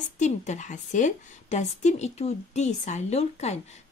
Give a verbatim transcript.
steam terhasil dan steam itu disalurkan